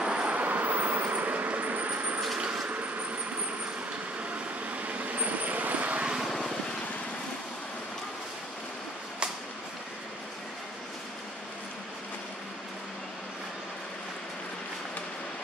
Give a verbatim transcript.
(no speech)